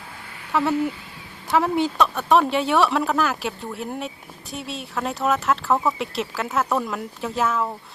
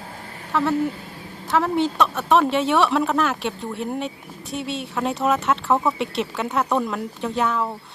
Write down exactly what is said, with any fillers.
ถ้ามันถ้ามันมีต้นเยอะๆมันก็น่าเก็บอยู่เห็นในทีวีเขาในโทรทัศน์เขาก็ไปเก็บกันถ้าต้นมันยาวๆ